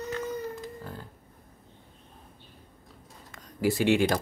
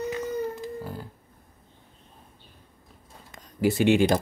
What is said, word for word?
Nghệ xê đê thì đọc